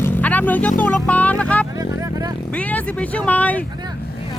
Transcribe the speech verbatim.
อันดับหนึ่งเจ้าตู้ลำปางนะครับ บี เอส ซี พี เชียงใหม่